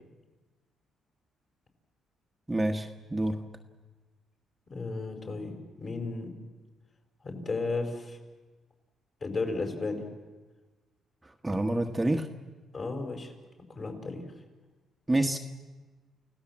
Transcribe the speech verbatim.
ماشي، دورك. آه طيب، مين هداف الدوري الأسباني؟ على مر التاريخ. اه يا باشا، كله على التاريخ. ميسي.